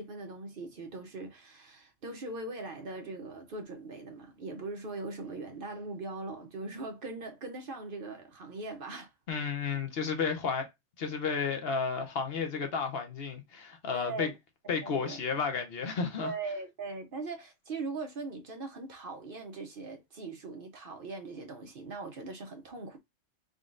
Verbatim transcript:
一般的东西其实都是都是为未来的这个做准备的嘛，也不是说有什么远大的目标了，就是说跟着跟得上这个行业吧。嗯嗯，就是被环，就是被呃行业这个大环境呃被被裹挟吧，感觉。对对，但是其实如果说你真的很讨厌这些技术，你讨厌这些东西，那我觉得是很痛苦。